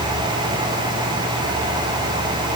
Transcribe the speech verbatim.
(no speech)